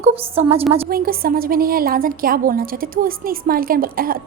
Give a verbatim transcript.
को समझ मुझे समझ में नहीं है लाजन क्या बोलना चाहते, तो उसने स्माइल कर बोला